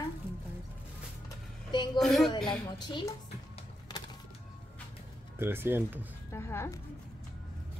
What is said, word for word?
Tengo lo de las mochilas. trescientos. Ajá.